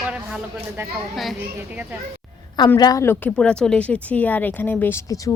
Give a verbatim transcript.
পরে ভালো করে দেখাবো, ঠিক আছে। আমরা লক্ষ্মীপুরা চলে এসেছি আর এখানে বেশ কিছু